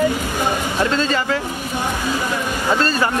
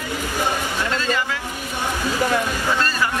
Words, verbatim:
अरे जी यहाँ पे